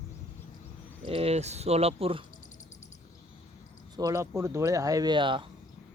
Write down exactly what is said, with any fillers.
हे सोलापूर सोलापूर धुळे हायवे हा